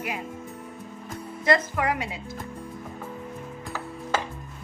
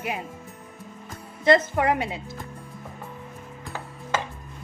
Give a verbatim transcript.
again, just for a minute.